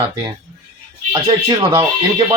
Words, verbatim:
आते हैं। अच्छा एक चीज़ बताओ, इनके पास